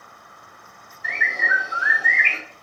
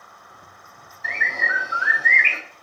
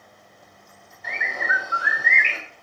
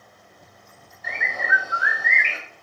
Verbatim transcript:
(no speech)